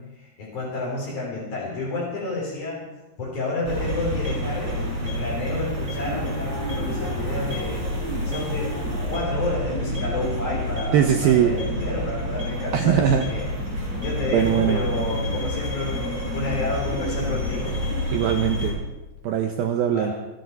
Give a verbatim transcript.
en cuanto a la música ambiental. Yo igual te lo decía porque ahora me tengo que dejar y planeo escuchar mis salidas de son de cuatro horas de música low-fi Sí, para, sí, para sí. poder entero, para estar descansar. Así que yo te Bueno, dejo, bueno. pero como siempre, un, un agrado conversar contigo. Igualmente. Por ahí estamos hablando. Vale.